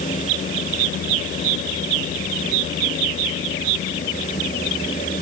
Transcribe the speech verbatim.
(no speech)